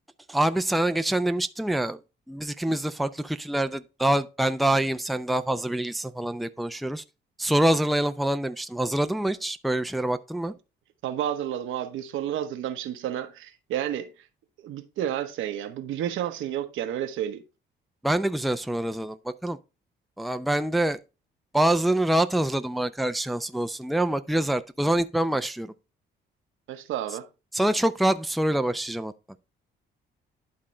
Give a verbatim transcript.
Abi sana geçen demiştim ya biz ikimiz de farklı kültürlerde daha ben daha iyiyim sen daha fazla bilgilisin falan diye konuşuyoruz. Soru hazırlayalım falan demiştim. Hazırladın mı hiç? Böyle bir şeylere baktın mı? Tabii hazırladım abi. Bir sorular hazırlamışım sana. Yani bittin abi sen ya. Bu bilme şansın yok yani öyle söyleyeyim. Ben de güzel sorular hazırladım. Bakalım. Aa, Ben de bazılarını rahat hazırladım bana karşı şansın olsun diye ama bakacağız artık. O zaman ilk ben başlıyorum. Başla S- abi. Sana çok rahat bir soruyla başlayacağım hatta.